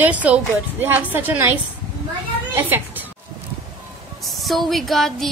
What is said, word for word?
They're so good. They have such a nice effect. So we got the